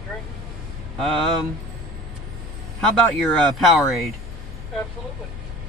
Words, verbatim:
Drink? Um, how about your uh, Powerade? Absolutely.